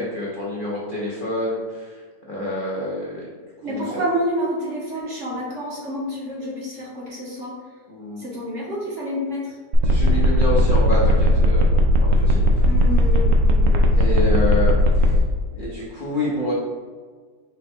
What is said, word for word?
avec, heu, ton numéro de téléphone, heu, du Mais coup ça pourquoi mon numéro de téléphone? Je suis en vacances, comment tu veux que je puisse faire quoi que ce soit? C'est Mmh. ton numéro qu'il fallait me mettre. J'ai mis le mien aussi en bas, t'inquiète, heu, un petit. Mmh. Et heu et du coup, oui, bon